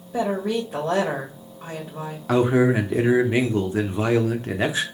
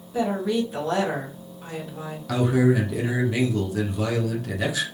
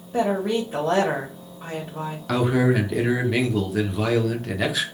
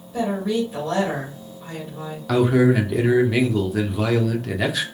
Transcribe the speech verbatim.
Better read the letter, I advised. Outer and inner mingled in violent and ex